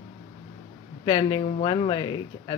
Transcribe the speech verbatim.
bending one leg at